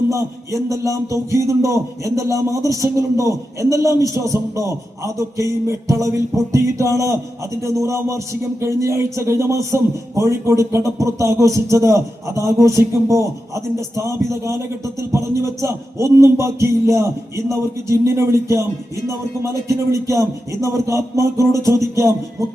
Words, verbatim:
എന്തെല്ലാം തൗഹീദുണ്ടോ, എന്തെല്ലാം ആദർശങ്ങളുണ്ടോ, എന്തെല്ലാം വിശ്വാസമുണ്ടോ, അതൊക്കെയും എട്ടളവിൽ പൊട്ടിയിട്ടാണ് അതിന്റെ നൂറാം വാർഷികം കഴിഞ്ഞയാഴ്ച കഴിഞ്ഞ മാസം കോഴിക്കോട് കടപ്പുറത്ത് ആഘോഷിച്ചത്. അത് ആഘോഷിക്കുമ്പോ അതിന്റെ സ്ഥാപിത കാലഘട്ടത്തിൽ പറഞ്ഞു വെച്ച ഒന്നും ബാക്കിയില്ല. ഇന്ന് അവർക്ക് ജിന്നിനെ വിളിക്കാം, ഇന്ന് അവർക്ക് മലക്കിനെ വിളിക്കാം, ഇന്ന് അവർക്ക് ആത്മാക്കളോട് ചോദിക്കാം.